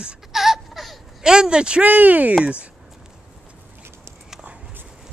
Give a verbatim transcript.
In the trees!